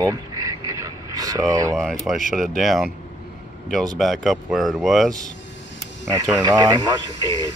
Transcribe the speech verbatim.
So uh, if I shut it down, it goes back up where it was. And I turn it on.